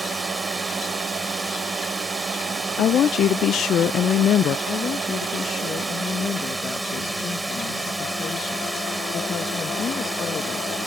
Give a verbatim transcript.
I want you to be sure and remember. I want you to be sure and remember about this thinking equation, because when he was older,